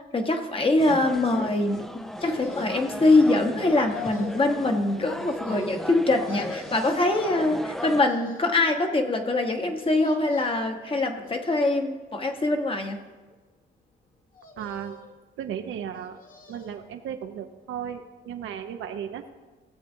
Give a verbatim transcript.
Rồi chắc phải uh, mời chắc phải mời em xê dẫn, hay là mình bên mình cử một người dẫn chương trình nha. Và có thấy uh, bên mình có ai có tiềm lực gọi là dẫn em xê không, hay là hay là mình phải thuê một em xê bên ngoài nha? À, tôi nghĩ thì uh, mình làm em xê cũng được thôi, nhưng mà như vậy thì nó